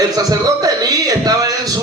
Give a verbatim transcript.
El sacerdote Elí estaba en su